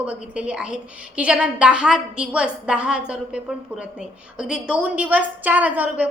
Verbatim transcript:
बघितलेली आहेत की ज्यांना दहा दिवस दहा हजार रुपये पण पुरत नाही, अगदी दोन दिवस चार हजार रुपये